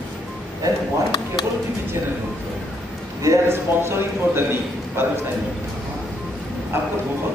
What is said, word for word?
And one cable T V channel also. They are sponsoring for the league. Other side. आपको